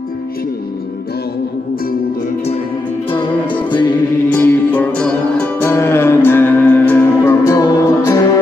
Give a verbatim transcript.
Should all the dreamers be forgot and never